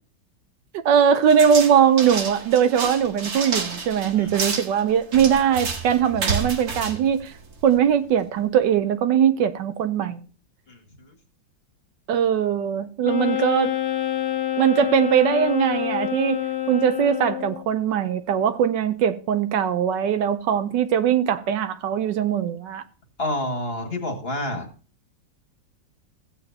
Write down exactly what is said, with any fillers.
เออคือในมุมมองหนูอะโดยเฉพาะหนูเป็นผู้หญิงใช่ไหมหนูจะรู้สึกว่าไม่ไม่ได้การทำแบบนี้มันเป็นการที่คุณไม่ให้เกียรติทั้งตัวเองแล้วก็ไม่ให้เกียรติทั้งคนใหม่อือฮึเออแล้วมันก็มันจะเป็นไปได้ยังไงอะที่คุณจะซื่อสัตย์กับคนใหม่แต่ว่าคุณยังเก็บคนเก่าไว้แล้วพร้อมที่จะวิ่งกลับไปหาเขาอยู่เสมออะอ๋อพี่บอกว่า